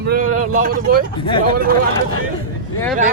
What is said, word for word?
Lover boy, lover boy.